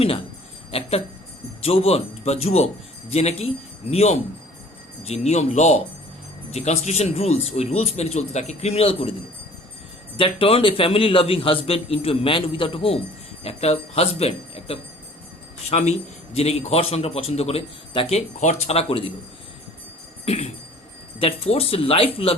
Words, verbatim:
না একটা যৌবন বা যুবক যে নাকি নিয়ম যে নিয়ম ল যে কনস্টিটিউশন রুলস ওই রুলস মেনে চলতে তাকে ক্রিমিনাল করে দিল। That turned A family loving husband into a man without home. একটা হাজব্যান্ড একটা স্বামী যে নাকি ঘর সংসার পছন্দ করে তাকে ঘর ছাড়া করে দিল। That force life love